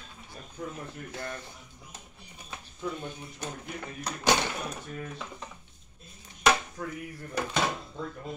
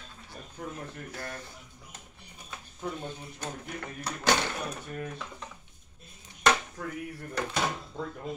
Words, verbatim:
That's pretty much it, guys. It's pretty much what you're going to get when you get one of the solitaires. Pretty easy to break the whole